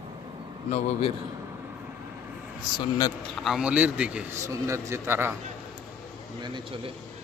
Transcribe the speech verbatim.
নববীর সুন্নত আমলের দিকে, সুন্নত যে তারা মেনে চলে